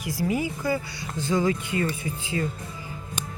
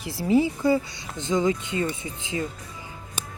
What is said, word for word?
змійкою, золоті ось ці